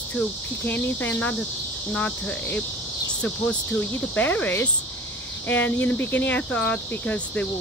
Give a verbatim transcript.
to pick anything, not not uh, supposed to eat berries. And in the beginning I thought because they will